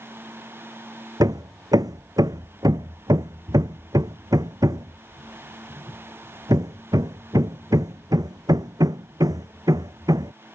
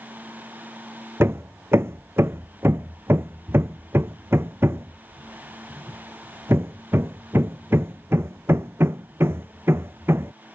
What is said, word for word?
(no speech)